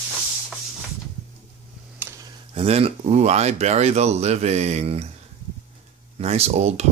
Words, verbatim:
And then, ooh, I Bury the Living. Nice old